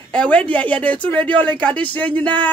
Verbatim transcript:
E we dia ye de to radio link ade hye nyina